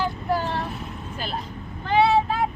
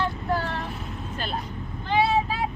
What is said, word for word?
चला.